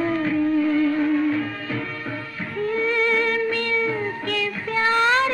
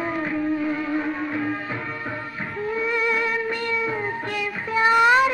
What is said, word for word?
(no speech)